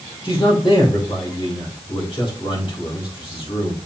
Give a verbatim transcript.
"She's not there," replied Lena, who had just run to her mistress's room.